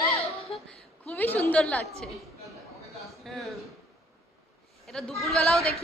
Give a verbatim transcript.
খুবই সুন্দর লাগছে। হ্যাঁ, এটা দুপুরবেলাও দেখি।